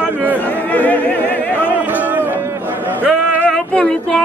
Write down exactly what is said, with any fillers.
Pourquoi